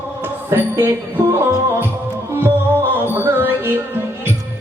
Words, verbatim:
เสด็จพ่อมอบให้